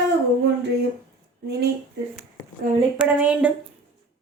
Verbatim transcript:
ஒவ்வொன்றையும் நினைத்து கவலைப்பட வேண்டும்.